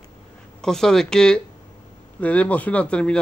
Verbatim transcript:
cosa de que le demos una terminación